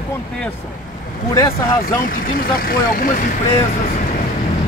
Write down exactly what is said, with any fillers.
aconteça. Por essa razão, pedimos apoio a algumas empresas,